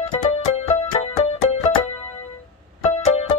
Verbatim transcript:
(no speech)